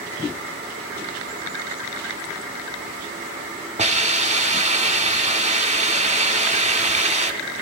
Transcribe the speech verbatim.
(no speech)